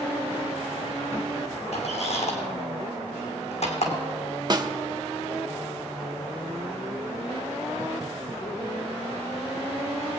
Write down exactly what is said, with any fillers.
(no speech)